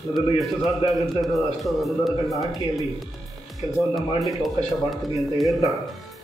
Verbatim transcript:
ಅದನ್ನು ಎಷ್ಟು ಸಾಧ್ಯ ಆಗುತ್ತೆ ಅದು ಅಷ್ಟು ಅನುದಾನಗಳನ್ನ ಹಾಕಿ ಅಲ್ಲಿ ಕೆಲಸವನ್ನು ಮಾಡಲಿಕ್ಕೆ ಅವಕಾಶ ಮಾಡ್ತೀನಿ ಅಂತ ಹೇಳ್ತಾ